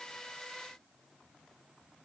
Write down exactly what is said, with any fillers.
(no speech)